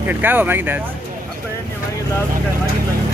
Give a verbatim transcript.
काय हो मागितलं आज?